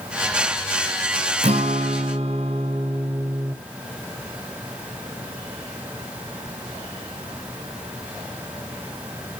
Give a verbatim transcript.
(no speech)